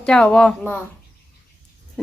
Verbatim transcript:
เจ้าบ่บ่